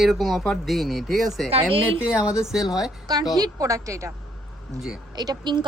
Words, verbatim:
এরকম অফার দেইনি, ঠিক আছে? এমনিতেই আমাদের সেল হয় কারণ হিট প্রোডাক্ট এটা। জি, এটা পিঙ্ক